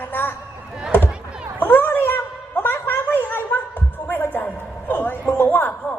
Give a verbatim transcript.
นะมึงรู้หรือยังมันหมายความว่ายังไงวะกูไม่เข้าใจมึงมาว่าพ่อ